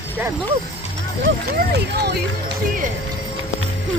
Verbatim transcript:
Dad, look. Look, Jerry. Oh, you didn't see it.